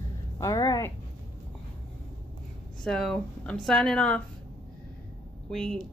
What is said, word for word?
All right. So I'm signing off. We